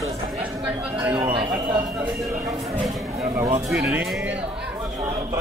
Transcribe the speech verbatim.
Joo. Ja mä vaan siinä niin.